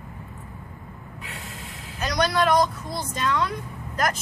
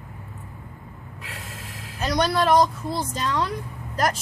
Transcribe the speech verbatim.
And when that all cools down, that